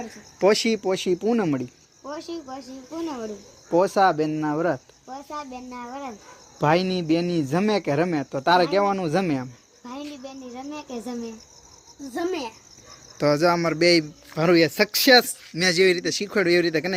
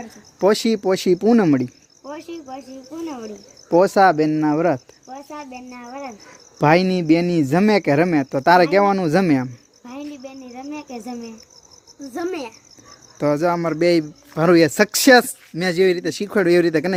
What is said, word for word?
પોશી પોશી પૂનમડી પોશી પોશી પૂનમડી પોસા બેનના વ્રત પોસા બેનના વ્રત ભાઈની બેની જમે કે રમે તો તારે કહેવાનું જમે આમ ભાઈની બેની રમે કે જમે જમે તો જો અમાર બે ભારું એ સક્સેસ મેં જેવી રીતે શીખવાડ્યું એવી રીતે